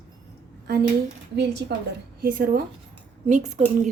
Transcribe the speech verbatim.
आणि वेलची पावडर हे सर्व मिक्स करून घेऊ.